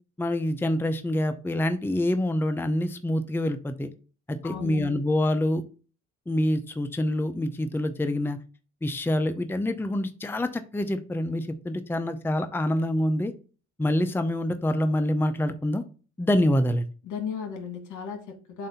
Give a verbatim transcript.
మనకి generation gap ఇలాంటియి ఏమి ఉండవండి. అన్నీ స్మూత్‌గా వెళ్ళిపోతాయి. అయితే మీ అవునండి. అనుభవాలు, మీ సూచనలు, మీ జీవితంలో జరిగిన విషయాలు వీటన్నిటిల గురించి చాలా చక్కగా చెప్పారండి. మీరు చెప్తుంటే చాలా నాకు చాలా ఆనందంగా ఉంది. మళ్ళీ సమయం ఉంటే త్వరలో మళ్ళీ మాట్లాడుకుందాం. ధన్యవాదాలండి. ధన్యవాదాలండి. చాలా చక్కగా